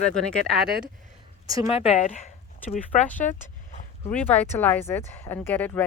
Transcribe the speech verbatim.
They're going to get added to my bed to refresh it, revitalize it, and get it ready